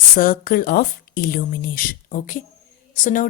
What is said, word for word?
circle of illumination. Okay, so now